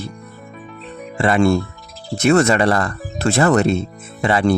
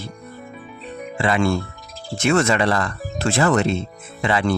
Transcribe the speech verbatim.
राणी जीव जडला तुझ्यावरी राणी